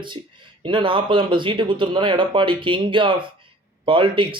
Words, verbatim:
இன்னும் நாற்பது ஐம்பது சீட்டு கொடுத்துருந்தோன்னா எடப்பாடி கிங் ஆஃப் பாலிடிக்ஸ்